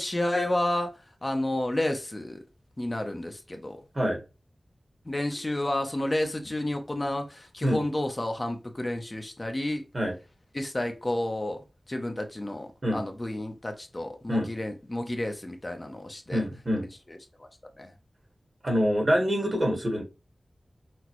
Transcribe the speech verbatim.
試合はあのレースになるんですけど、はい。練習はそのレース中に行う基本うん。動作を反復練習したり、はい。実際こう自分たちの、うん。あの部員たちと模擬うん。レ、模擬レースみたいなのをしてうん。うん。練習してましたね。あの、ランニングとかもするん